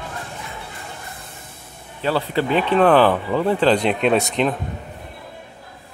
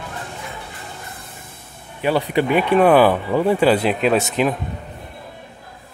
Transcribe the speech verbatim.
E ela fica bem aqui na... logo na entradinha aqui na esquina.